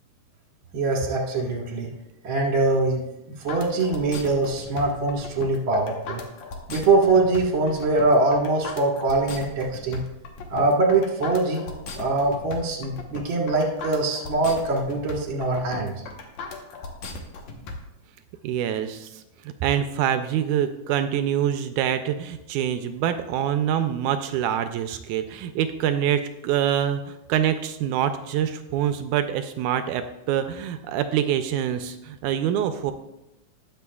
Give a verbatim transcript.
Yes, absolutely. And uh, four G made uh, smartphones truly powerful. Before four G, phones were uh, almost for calling and texting. Uh, but with four G, uh, phones became like uh, small computers in our hands. Yes, and five G c- continues that change, but on a much larger scale. It connect, uh, connects not just phones but smart app, uh, applications. Uh, you know, for